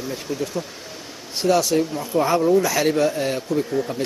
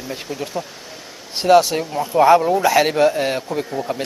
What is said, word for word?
meesha ku jirto sidaas ay waxaa lagu dhaxeelay kubi kuwa kamid